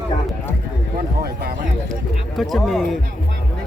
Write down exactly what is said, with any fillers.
ก็จะมี